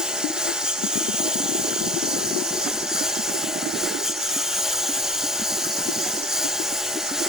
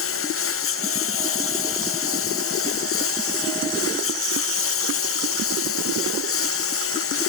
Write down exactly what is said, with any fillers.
(no speech)